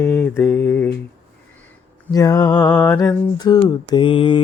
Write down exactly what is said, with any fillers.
ഞാനെന്തു